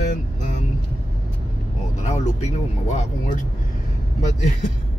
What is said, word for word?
um, oh, tanaw, looping naman, mawa akong words. But